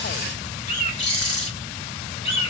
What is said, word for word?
(no speech)